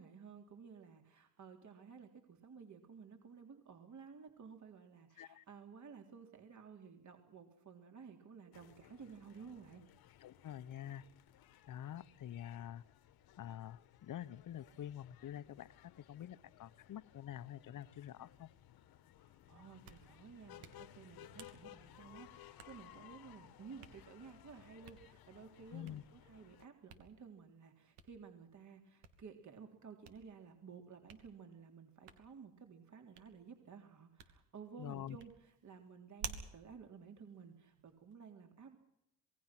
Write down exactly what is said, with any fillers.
hệ hơn, cũng như là, ờ, cho họ thấy là cái cuộc sống bây giờ của mình nó cũng đang bất ổn lắm, nó cũng hông phải, gọi là, ờ, quá là suôn sẻ đâu, thì đồng một phần nào đó thì cũng là đồng cảm cho nhau, đúng hông bạn? Đúng rồi nha. Đó, thì, à, ờ, đó là những cái lời khuyên mà mình đưa ra cho bạn á, thì không biết là bạn còn thắc mắc chỗ nào hay là chỗ nào chưa rõ không? Ờ, thiệt sự á nha, sau khi mà mình nói chuyện với bạn xong á, cái mình cảm giác như là, ừm, thiệt sự nha, rất là hay luôn. Và đôi khi á, mình Ừm, cũng hay bị áp lực bản thân mình là khi mà người ta kể kể một cái câu chuyện đó ra là buộc là bản thân mình là mình phải có một cái biện pháp nào đó để giúp đỡ họ. Ừ, vô hình rồi, chung là mình đang tự áp lực lên bản thân mình và cũng đang làm áp